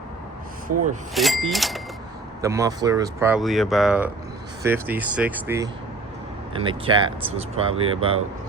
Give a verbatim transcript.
four fifty. The muffler was probably about fifty, sixty. And the cats was probably about